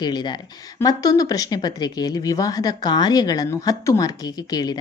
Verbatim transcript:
ಕೇಳಿದ್ದಾರೆ. ಮತ್ತೊಂದು ಪ್ರಶ್ನೆ ಪತ್ರಿಕೆಯಲ್ಲಿ ವಿವಾಹದ ಕಾರ್ಯಗಳನ್ನು ಹತ್ತು ಮಾರ್ಕಿಗೆ ಕೇಳಿದ್ದಾರೆ.